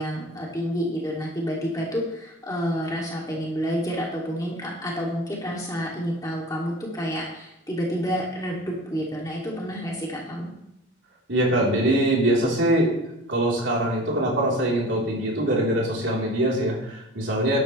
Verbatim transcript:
yang uh, tinggi gitu. Nah tiba-tiba tuh uh, rasa pengen belajar atau mungkin atau mungkin rasa ingin tahu kamu tuh kayak tiba-tiba redup gitu. Nah itu pernah nggak sih Kak kamu? Iya Kak, jadi biasa sih kalau sekarang itu kenapa rasa ingin tahu tinggi itu gara-gara sosial media sih ya. Misalnya